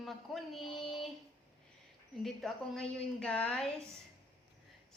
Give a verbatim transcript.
Makuni. Nandito ako ngayon guys